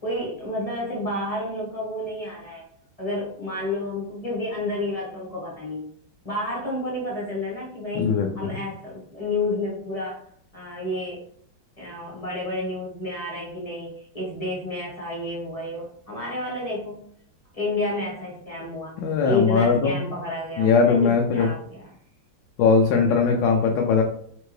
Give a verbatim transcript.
कोई मतलब ऐसे बाहर हम लोग का वो नहीं आ रहा है। अगर मान लो हमको, क्योंकि अंदर की बात तो हमको पता नहीं, बाहर तो हमको नहीं पता चल रहा है ना कि भाई हम ऐसा न्यूज में पूरा आ, ये बड़े बड़े न्यूज में आ रहा है कि नहीं इस देश में ऐसा ये हुआ ये हमारे वाले देखो इंडिया में ऐसा स्कैम हुआ, इतना स्कैम पकड़ा गया यार। मैं कॉल सेंटर में काम करता, पता